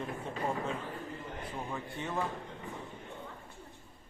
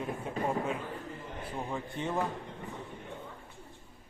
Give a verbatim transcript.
опір свого тіла.